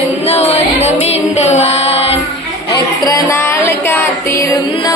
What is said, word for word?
ഒന്ന് മിണ്ടുവാൻ എത്ര നാള് കാത്തിരുന്നു.